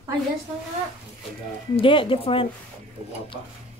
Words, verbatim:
Ayos lang nga. Hindi, different.